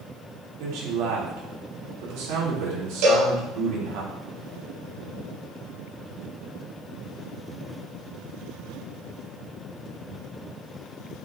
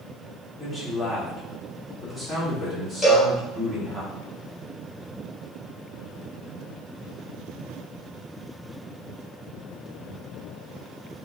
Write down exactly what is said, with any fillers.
Then she laughed, but the sound of it in silent, brooding hum.